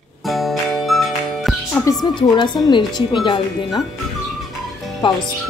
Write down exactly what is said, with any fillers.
आप इसमें थोड़ा सा मिर्ची भी डाल देना, पाउच।